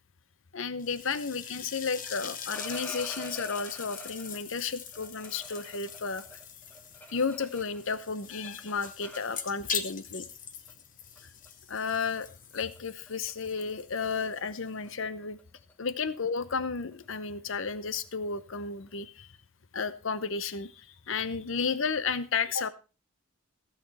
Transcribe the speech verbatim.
And even we can see like uh, organizations are also offering mentorship programs to help uh, youth to enter for gig market uh, confidently. Uh, like if we say, uh, as you mentioned, we, we can overcome, I mean, challenges to overcome would be uh, competition and legal and tax